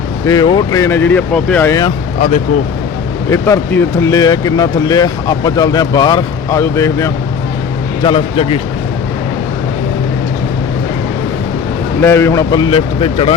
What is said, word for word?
ਤੇ ਉਹ ਟ੍ਰੇਨ ਹੈ ਜਿਹੜੀ ਆਪਾਂ ਉੱਤੇ ਆਏ ਆ। ਆ ਦੇਖੋ ਇਹ ਧਰਤੀ ਦੇ ਥੱਲੇ ਹੈ, ਕਿੰਨਾ ਥੱਲੇ ਹੈ। ਆਪਾਂ ਚੱਲਦੇ ਹਾਂ ਬਾਹਰ, ਆਜੋ ਦੇਖਦੇ ਹਾਂ। ਚੱਲ ਜੱਗੀ ਲੈ ਵੀ ਹੁਣ ਆਪਾਂ ਲਿਫਟ ਤੇ ਚੜਾਂਗੇ।